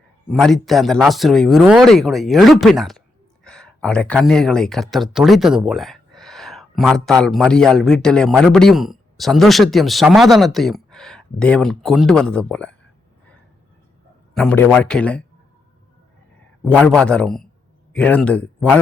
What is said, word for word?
மரித்த அந்த லாசருவை உயிரோடு கூட எழுப்பினார். அவருடைய கண்ணீர்களை கர்த்தர் துடைத்தது போல மார்த்தாள் மரியாள் வீட்டிலே மறுபடியும் சந்தோஷத்தையும் சமாதானத்தையும் தேவன் கொண்டு வந்தது போல நம்முடைய வாழ்க்கையில் வாழ்வாதாரம் இழந்து வாழ்